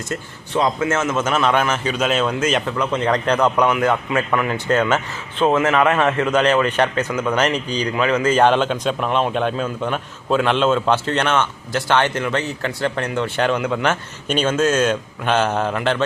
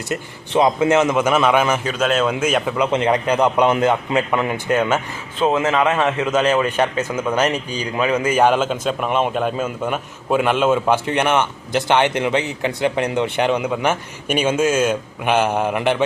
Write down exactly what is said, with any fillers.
So அப்போதே வந்து பார்த்தோன்னா நாராயணா ஹிருதயாலயா வந்து எப்போலாம் கொஞ்சம் கரெக்டாக ஏதோ அப்போலாம் வந்து அக்குமுலேட் பண்ணணும்னு நினச்சிட்டே இருந்தேன். ஸோ வந்து நாராயணா ஹிருதயாலயாவோட ஷேர் ப்ரைஸ் வந்து பார்த்தோன்னா இன்றைக்கி இதுக்கு முன்னாடி வந்து யாரெல்லாம் கன்சிடர் பண்ணாங்களோ அவங்க எல்லாருமே வந்து பார்த்தோன்னா ஒரு நல்ல ஒரு பாசிட்டிவ். ஏன்னா ஜஸ்ட் ஆயிரத்தி ஐநூறுபாய்க்கு கன்சிடர் பண்ணியிருந்த ஒரு ஷேர் வந்து பார்த்தோன்னா இன்றைக்கி வந்து ரெண்டாயிரம்